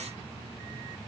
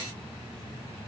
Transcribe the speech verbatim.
(no speech)